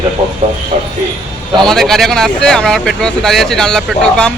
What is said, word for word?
আমাদের গাড়ি এখন আসছে, আমরা পেট্রোল পাম্পে দাঁড়িয়ে আছি, ডানলপ পেট্রোল পাম্প।